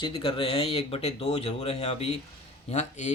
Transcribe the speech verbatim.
सिद्ध कर रहे हैं। एक बटे दो जरूर है अभी यहाँ एक